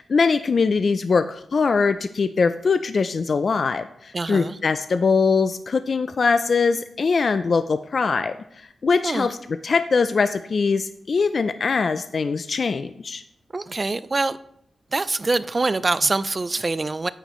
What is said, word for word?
Many communities work hard to keep their food traditions alive through Uh-huh. festivals, cooking classes, and local pride, which Hmm. helps to protect those recipes even as things change. Okay. Well, that's a good point about some foods fading away.